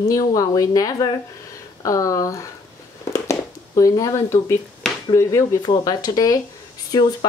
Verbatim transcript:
new one we never uh, we never do be review before, but today shoes